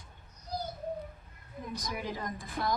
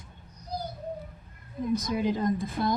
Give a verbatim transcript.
Insert it on the file.